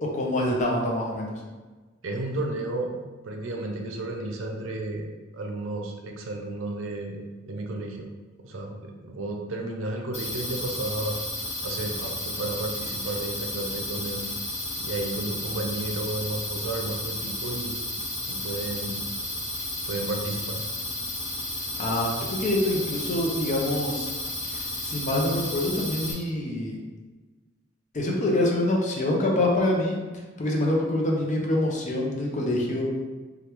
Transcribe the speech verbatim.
¿O cómo es el Dauntao más o menos? Es un torneo prácticamente que se organiza entre algunos exalumnos de, de mi colegio. O sea, de- vos terminás el colegio y ya pasás a ser apto para participar de esta clase de torneos. Y ahí con tus compañeros o demás cosas armas tu equipo y, y pueden, pueden participar. Ah, yo creo que incluso, digamos, si mal no recuerdo, también mi... Eso podría ser una opción capaz para mí, porque si mal no recuerdo también mi promoción del colegio